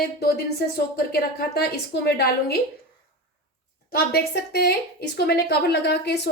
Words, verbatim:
दो दिन से सोक करके रखा था, इसको मैं डालूंगी। तो आप देख सकते हैं इसको मैंने कवर लगा के